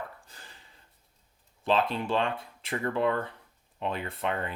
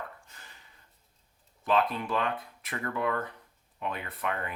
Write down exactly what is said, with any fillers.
locking block, trigger bar, all your firing